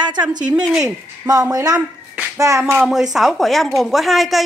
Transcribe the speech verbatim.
ba trăm chín mươi nghìn, M mười lăm. Và M mười sáu của em gồm có hai cây